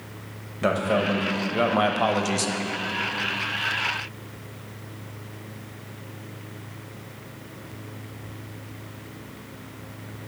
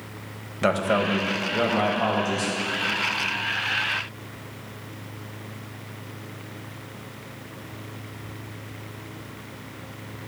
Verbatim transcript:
Doctor Feldman, you have my apologies.